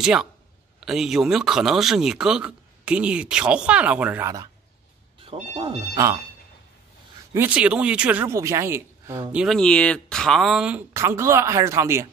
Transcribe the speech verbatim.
这样，呃，有没有可能是你哥给你调换了或者啥的？调换了啊，因为这个东西确实不便宜。嗯，你说你堂堂哥还是堂弟？